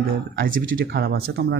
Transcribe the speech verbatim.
আইজিবিটিটা খারাপ আছে, তো আমরা